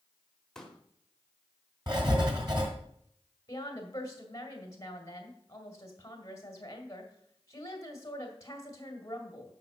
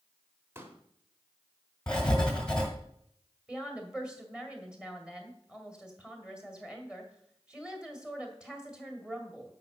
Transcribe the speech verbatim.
Beyond a burst of merriment now and then, almost as ponderous as her anger, she lived in a sort of taciturn grumble,